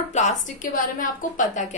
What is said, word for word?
plastic के बारे में आपको पता क्या